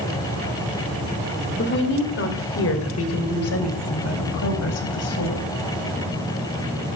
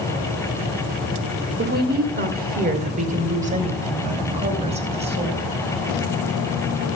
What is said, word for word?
But we need not fear that we can lose anything by the coldness of the soul.